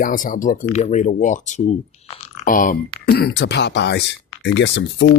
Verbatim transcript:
downtown Brooklyn, getting ready to walk to um, to Popeyes and get some food.